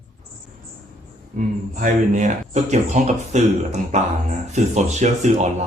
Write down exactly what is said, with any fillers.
อืมไพ่ใบนี้ก็เกี่ยวข้องกับสื่อต่างๆนะสื่อโซเชียลสื่อออนไล